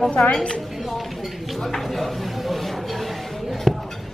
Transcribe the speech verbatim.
All signs?